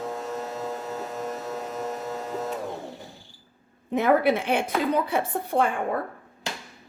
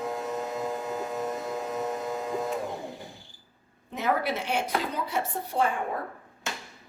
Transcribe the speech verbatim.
Now we're going to add two more cups of flour.